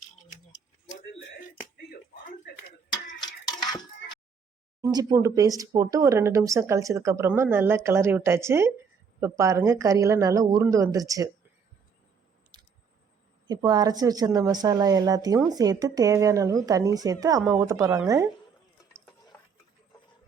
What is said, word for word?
இஞ்சி பூண்டு பேஸ்ட் போட்டு ஒரு ரெண்டு நிமிஷம் கழிச்சதுக்கப்புறமா நல்லா கிளறி விட்டாச்சு. இப்போ பாருங்கள் கறியெல்லாம் நல்லா உருண்டு வந்துருச்சு. இப்போ அரைச்சி வச்சுருந்த மசாலா எல்லாத்தையும் சேர்த்து தேவையான அளவு தண்ணியும் சேர்த்து அம்மா ஊற்ற போகிறாங்க.